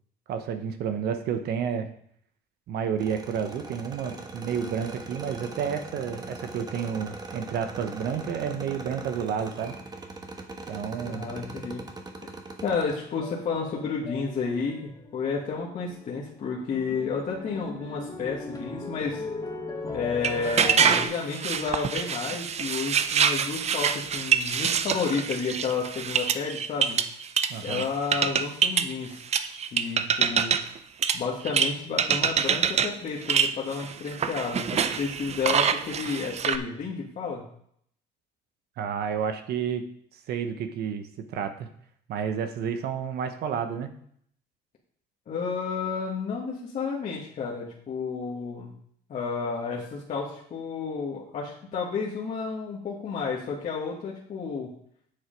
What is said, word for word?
Calça jeans, pelo menos as que eu tenho, é, a maioria é cor azul. Tem uma meio branca aqui, mas até essa, essa que eu tenho, entre aspas, branca, é meio branco azulado, sabe? Então... Cara, tipo, você falando sobre o jeans aí, foi até uma coincidência, porque eu até tenho algumas peças jeans, mas é, antigamente eu usava bem mais, e hoje tem as duas calças assim, muito favoritas ali, aquela segunda pele, sabe? Uhum. Elas não são jeans, e tipo, basicamente bateu uma branca e outra preta, ainda pra dar uma diferenciada, mas o tecido dela é aquele, essa aí, bem que fala? Ah, eu acho que sei do que, que se trata, mas essas aí são mais coladas, né? Uh, não necessariamente, cara. Tipo, uh, essas calças, tipo, acho que talvez uma um pouco mais, só que a outra, tipo,